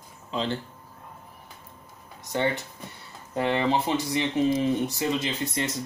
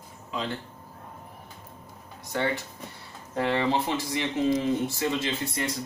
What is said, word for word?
Olha. Certo? É uma fontezinha com um selo de eficiência